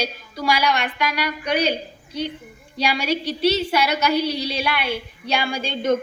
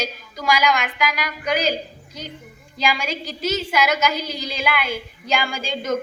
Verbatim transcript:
तुम्हाला वाचताना कळेल की यामध्ये किती सारं काही लिहिलेलं आहे. यामध्ये डोके